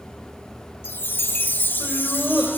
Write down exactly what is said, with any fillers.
Aduh.